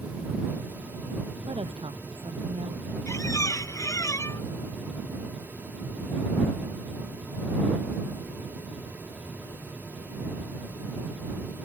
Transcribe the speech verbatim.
Oh, that's tough. Something else.